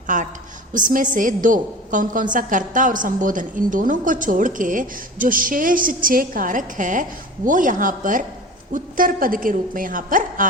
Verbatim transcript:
आठ, उसमें से दो कौन कौन सा कर्ता और संबोधन, इन दोनों को छोड़ के जो शेष छह कारक है वो यहाँ पर उत्तर पद के रूप में यहाँ पर आ